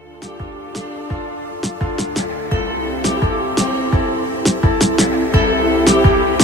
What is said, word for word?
(no speech)